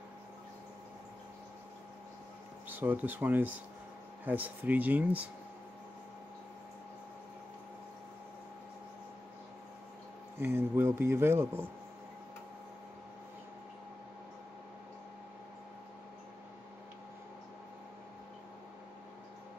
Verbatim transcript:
So this one is has three genes. And will be available.